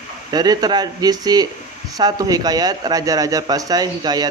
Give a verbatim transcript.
Dari tradisi satu hikayat, Raja-Raja Pasai Hikayat